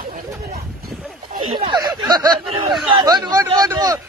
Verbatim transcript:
ஓடு ஓடு ஓடு